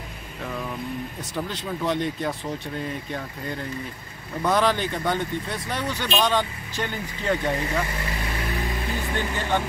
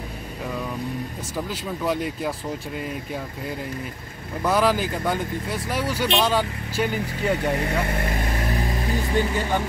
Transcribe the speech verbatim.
इस्टब्लिशमेंट वाले क्या सोच रहे हैं, क्या कह रहे हैं। बहरहाल एक अदालती फैसला है, उसे बहरहाल चैलेंज किया जाएगा। तीस दिन के